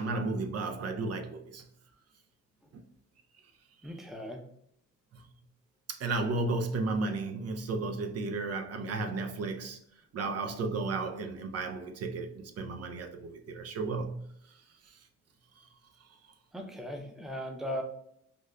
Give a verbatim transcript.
I'm not a movie buff, but I do like movies. Okay. And I will go spend my money and still go to the theater. I, I mean, I have Netflix, but I'll, I'll still go out and, and buy a movie ticket and spend my money at the movie theater. I sure will. Okay. And uh,